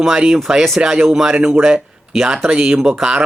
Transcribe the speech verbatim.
കുമാരിയും ഫയസ് രാജകുമാരനും കൂടെ യാത്ര ചെയ്യുമ്പോൾ കാർ